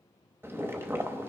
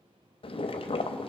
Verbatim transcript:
(no speech)